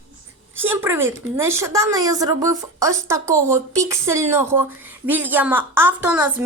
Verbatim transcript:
Всім привіт! Нещодавно я зробив ось такого піксельного Вільяма авто на зміну.